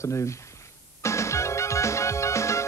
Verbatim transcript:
Afternoon.